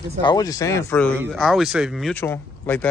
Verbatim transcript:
I was just saying for, crazy. I always say mutual like that.